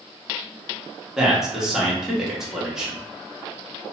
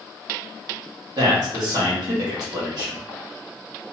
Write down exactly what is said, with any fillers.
That's the scientific explanation.